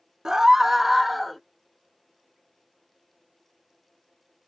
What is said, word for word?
Ah!